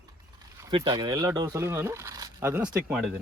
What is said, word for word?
Fit ಆಗಿದೆ. ಎಲ್ಲ ಡೋರ್ಸಲ್ಲೂ ನಾನು ಅದನ್ನು ಸ್ಟಿಕ್ ಮಾಡಿದ್ದೀನಿ.